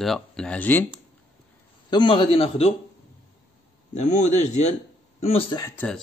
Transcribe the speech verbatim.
هذا العجين. ثم غادي ناخدو نموذج ديال المستحثات.